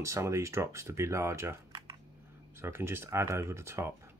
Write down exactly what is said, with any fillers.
some of these drops to be larger, so I can just add over the top.